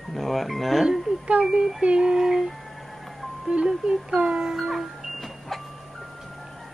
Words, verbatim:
Nawa na? Tulog ikaw, baby. Tulog ikaw.